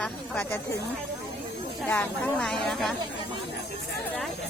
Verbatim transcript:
กว่าจะถึงด่านข้างในนะคะ